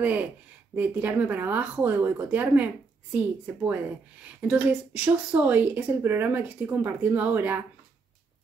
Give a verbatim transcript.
de, de tirarme para abajo, de boicotearme? Sí, se puede. Entonces, Yo Soy es el programa que estoy compartiendo ahora,